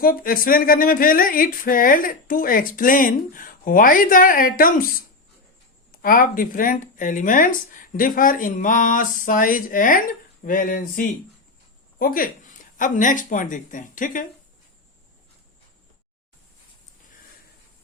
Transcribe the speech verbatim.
को एक्सप्लेन करने में फेल है, it failed to explain why the atoms of different elements differ in mass, size and valency. Okay, अब next point देखते हैं, ठीक है।